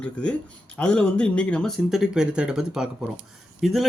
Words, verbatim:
இருக்குது. அதில் வந்து இன்றைக்கி நம்ம சிந்தட்டிக் பைரித்தைடை பற்றி பார்க்க போகிறோம். இதில்